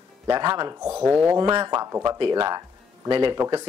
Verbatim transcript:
แล้วถ้ามันโค้งมากกว่าปกติล่ะในเลนส์โปรเกรสซีฟ